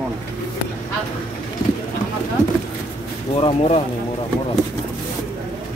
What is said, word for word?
Murah-murah nih, murah-murah.